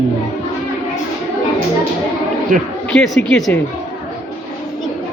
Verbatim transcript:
কে শিখিয়েছে?